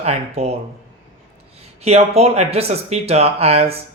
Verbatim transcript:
and Paul. Here Paul addresses Peter as